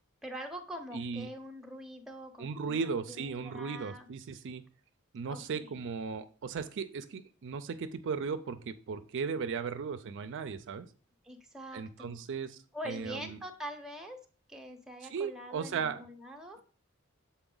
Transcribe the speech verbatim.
Pero algo como que Y un ruido, un como una ruido, sí, un ruido, vibra. sí, sí, sí. No sé Okey. cómo, o sea, es que es que no sé qué tipo de ruido, porque, ¿por qué debería haber ruido si no hay nadie, sabes? Exacto. Entonces, O el viento, em tal vez, que se haya Sí, o colado en sea algún lado.